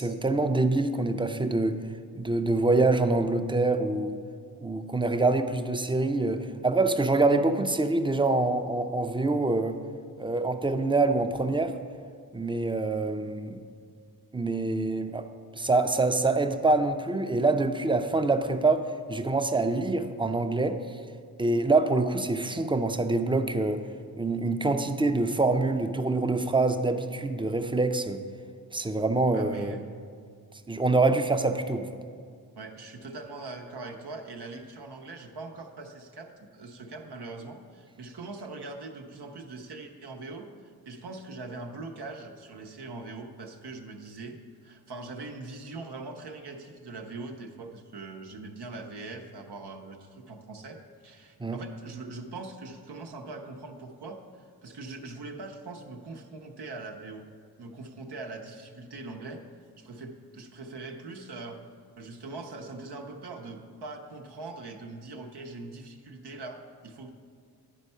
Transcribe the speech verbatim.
C'est tellement débile qu'on n'ait pas fait de, de, de voyage en Angleterre ou, ou qu'on ait regardé plus de séries. euh. Après, parce que je regardais beaucoup de séries déjà en, en, en V O euh, euh, en terminale ou en première, mais, euh, mais ah, ça, ça, ça aide pas non plus. Et là, depuis la fin de la prépa, j'ai commencé à lire en anglais. Et là, pour le coup, c'est fou comment ça débloque euh, une, une quantité de formules, de tournures de phrases, d'habitudes, de réflexes. C'est vraiment. Ouais, euh, mais on aurait dû faire ça plus tôt, en fait. ouais, je suis totalement d'accord avec toi. Et la lecture en anglais, j'ai pas encore passé ce cap, ce cap malheureusement. Mais je commence à regarder de plus en plus de séries en V O. Et je pense que j'avais un blocage sur les séries en V O parce que je me disais. Enfin, j'avais une vision vraiment très négative de la V O des fois parce que j'aimais bien la V F, avoir euh, le truc en français. En fait, Mm. je, je pense que je commence un peu à comprendre pourquoi. Parce que je, je voulais pas, je pense, me confronter à la V O, me confronter à la difficulté de l'anglais. Je préférais, je préférais plus, euh, justement, ça, ça me faisait un peu peur de pas comprendre et de me dire, ok, j'ai une difficulté là, il faut